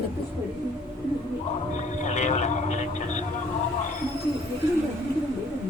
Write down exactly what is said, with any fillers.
లేవులే